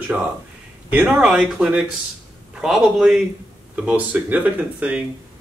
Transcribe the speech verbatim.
job. In our eye clinics, probably the most significant thing